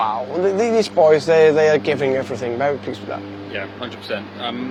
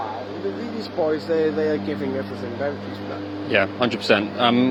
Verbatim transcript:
Wow, these boys, they, they are giving everything. Very pleased with that. Yeah, one hundred percent. Um,